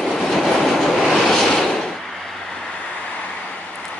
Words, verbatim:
(no speech)